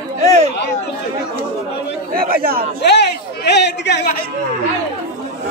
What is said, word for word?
Eh, eh, Bajan. Eh, eh, tiga,